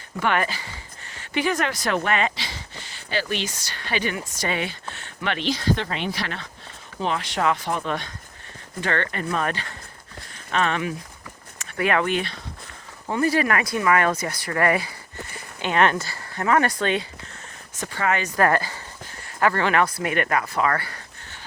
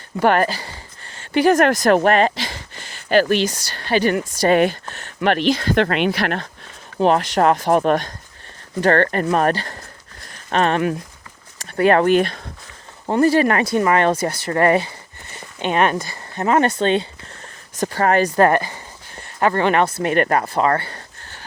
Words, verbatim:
But because I was so wet, at least I didn't stay muddy. The rain kind of washed off all the dirt and mud. Um, but yeah, we only did nineteen miles yesterday, and I'm honestly surprised that everyone else made it that far.